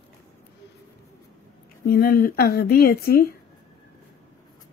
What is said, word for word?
من الأغذية